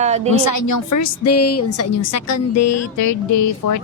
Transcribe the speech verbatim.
Unsa inyong first day, unsa inyong second day, third day, fourth